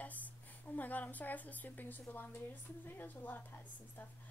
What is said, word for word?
Yes. Oh my god, I'm sorry for this being a super long video. Just the videos with a lot of pets and stuff.